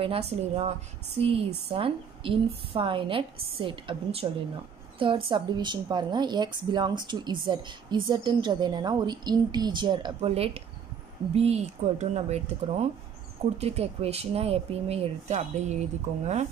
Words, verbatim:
என்ன சொல்லிடுறோம்? C is an infinite set அப்படின்னு சொல்லிடணும். Third subdivision பாருங்க, x belongs to z. zன்றது என்னன்னா ஒரு integer. அப்போ let b equal to நம்ம எடுத்துக்கிறோம். கொடுத்துருக்க equation எப்பயுமே எடுத்து அப்படியே எழுதிக்கோங்க.